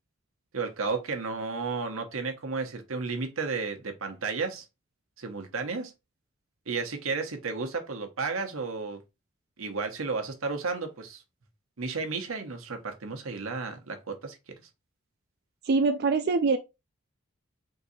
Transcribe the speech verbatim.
Digo, al cabo que no, no tiene, como decirte, un límite de, de pantallas simultáneas. Y ya si quieres, si te gusta, pues lo pagas o igual si lo vas a estar usando, pues Misha y Misha y nos repartimos ahí la, la cuota si quieres. Sí, me parece bien.